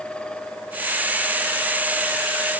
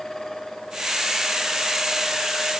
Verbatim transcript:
(no speech)